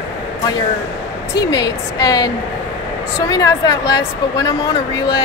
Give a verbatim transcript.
on your teammates, and swimming has that less, but when I'm on a relay